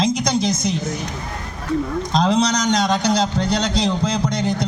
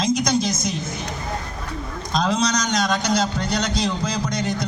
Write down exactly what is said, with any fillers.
అంకితం చేసి ఆ అభిమానాన్ని ఆ రకంగా ప్రజలకి ఉపయోగపడే రీతిలో